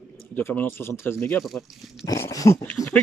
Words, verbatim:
Il doit faire maintenant soixante-treize mégas à peu près.